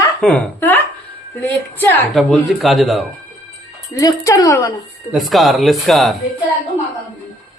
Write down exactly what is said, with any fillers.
হ্যাঁ লেকচার, এটা বলছি কাজে দাও। লেকচার মারবা না, লেস্কার লেস্কার লেকচার একদম মাথা